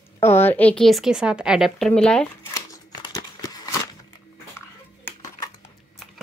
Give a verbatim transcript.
और एक ये इसके साथ एडेप्टर मिला है।